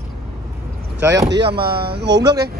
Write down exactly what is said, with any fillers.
Chờ em tí em uh, ngồi uống nước đi.